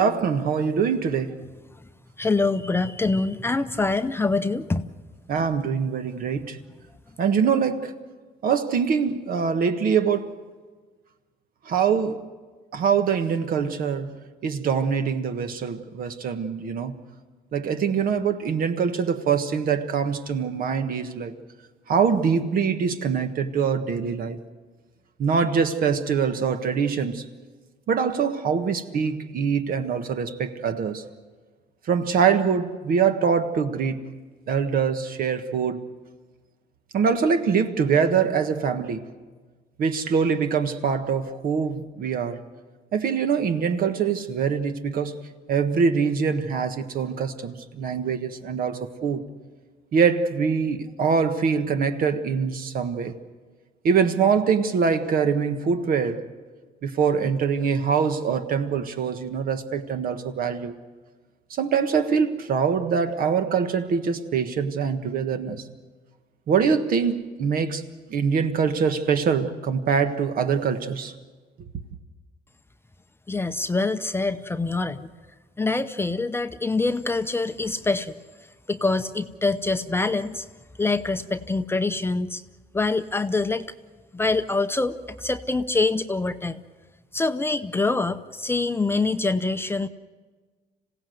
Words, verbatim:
Afternoon, how are you doing today? Hello, good afternoon. I'm fine. How are you? I'm doing very great. And you know, like, I was thinking uh, lately about how how the Indian culture is dominating the Western Western, you know. Like I think you know about Indian culture, the first thing that comes to my mind is like how deeply it is connected to our daily life. Not just festivals or traditions, but also how we speak, eat, and also respect others. From childhood, we are taught to greet elders, share food, and also like live together as a family, which slowly becomes part of who we are. I feel you know Indian culture is very rich because every region has its own customs, languages, and also food. Yet we all feel connected in some way. Even small things like uh, removing footwear before entering a house or temple shows you know respect and also value. Sometimes I feel proud that our culture teaches patience and togetherness. What do you think makes Indian culture special compared to other cultures? Yes, well said from your end. And I feel that Indian culture is special because it touches balance, like respecting traditions, while other like while also accepting change over time. So we grow up seeing many generations